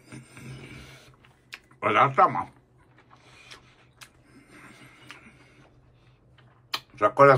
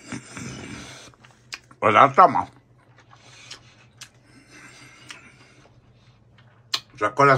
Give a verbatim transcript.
Guardate, ma. ¿Se acuerdan?